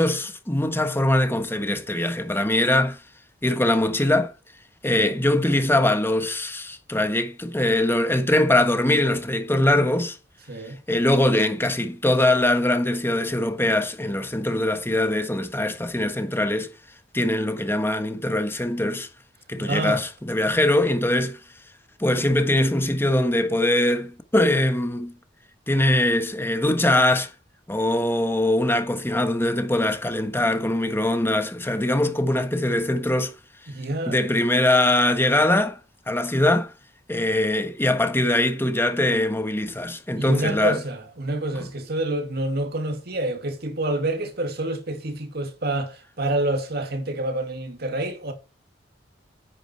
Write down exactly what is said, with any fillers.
Muchos- muchas formas de concebir este viaje. Para mí era ir con la mochila. Eh, yo utilizaba los trayectos, eh, lo- el tren para dormir en los trayectos largos. Sí. Eh, luego, de- en casi todas las grandes ciudades europeas, en los centros de las ciudades, donde están estaciones centrales, tienen lo que llaman Interrail Centers, que tú Ah, llegas de viajero y entonces pues siempre tienes un sitio donde poder, eh, tienes eh, duchas o una cocina donde te puedas calentar con un microondas, o sea, digamos como una especie de centros de ya. primera llegada a la ciudad, eh, y a partir de ahí tú ya te movilizas. Y Entonces, una la, cosa, una cosa, es que esto de lo- no, no conocía yo, que es tipo albergues, pero solo específicos pa- para los, la gente que va con el Interrail. O-